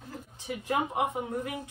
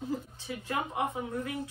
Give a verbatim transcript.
to jump off a moving